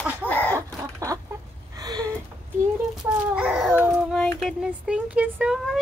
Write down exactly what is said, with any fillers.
Beautiful. Oh my goodness. Thank you so much.